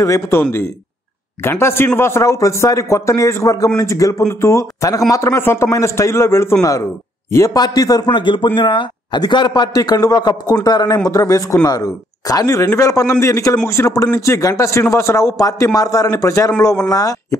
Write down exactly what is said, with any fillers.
రేపుతోంది. గంటా శ్రీనివాసరావు ప్రతిసారి కొత్త నియోజకవర్గం నుంచి గెలుపొందుతూ తనకు మాత్రమే సొంతమైన స్టైల్లో వెళుతున్నారు. ఏ పార్టీ తరఫున గెలుపొందినా అధికార పార్టీ కండువా కప్పుకుంటారనే ముద్ర వేసుకున్నారు. కానీ రెండు వేల పంతొమ్మిది ఎన్నికలు ముగిసినప్పటి నుంచి గంటా శ్రీనివాసరావు పార్టీ మారతారని ప్రచారంలో ఉన్నా